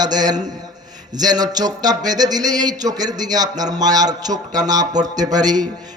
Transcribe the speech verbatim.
দেন, যেন চোখটা বেঁধে দিলে এই চোখের দিকে আপনার মায়ার চোখটা না পড়তে পারি।